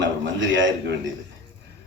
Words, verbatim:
அவர் மந்திரியாக இருக்க வேண்டியது.